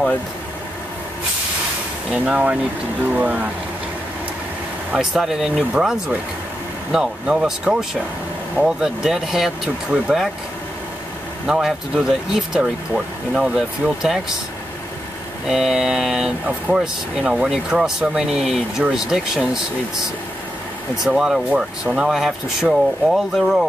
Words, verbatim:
And now I need to do uh, I started in New Brunswick, no, Nova Scotia, all the deadhead to Quebec. Now I have to do the I F T A report, you know, the fuel tax. And of course, you know, when you cross so many jurisdictions, it's it's a lot of work. So now I have to show all the roads